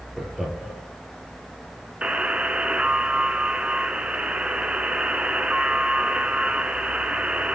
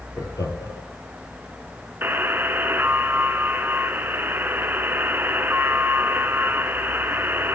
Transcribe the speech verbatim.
(no speech)